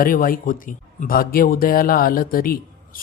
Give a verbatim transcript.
वाईक होती. भाग्य उदयाला आलं तरी